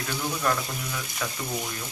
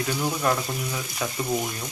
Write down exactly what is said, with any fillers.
ഇരുന്നൂറ് കാടക്കുഞ്ഞുങ്ങൾ ചത്തുപോവുകയും